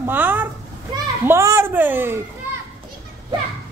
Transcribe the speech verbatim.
मार मार बे।